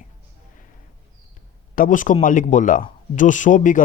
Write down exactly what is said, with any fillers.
तब उसको मालिक बोला, जो सौ बीघा